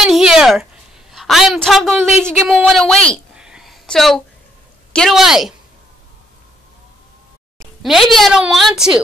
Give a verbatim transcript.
here. I am Taco Lazy Gamer one oh eight. So, get away. Maybe I don't want to.